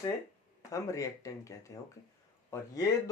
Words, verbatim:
से हम रिएक्टेंट कहते हैं। ओके, और ये